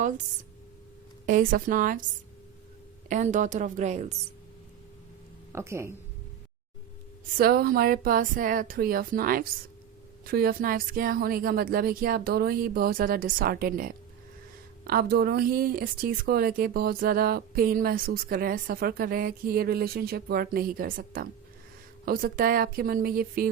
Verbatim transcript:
Ace of Knives, and Daughter of Grails. Okay so हमारे पास है three of knifes. Three of knifes के यहाँ होने का मतलब है कि आप दोनों ही बहुत ज़्यादा डिसहार्टेंड है. आप दोनों ही इस चीज़ को लेके बहुत ज़्यादा पेन महसूस कर रहे हैं, सफ़र कर रहे हैं कि ये रिलेशनशिप वर्क नहीं कर सकता. हो सकता है आपके मन में ये फील